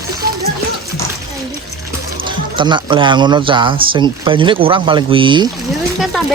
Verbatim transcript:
Tenak lah ngono cah, sing banyune kurang paling kuwi. Ya wis kan tambah